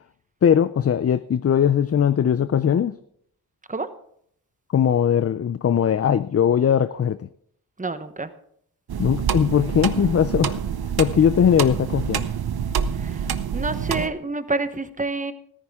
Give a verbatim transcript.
Pero, o sea, ¿y, a- y tú lo habías hecho en anteriores ocasiones? ¿Cómo? Como de, re- como de, ay, yo voy a recogerte. No, nunca. Nunca. ¿Y por qué? ¿Qué pasó? ¿Por qué yo te generé esa confianza? No sé, me pareciste.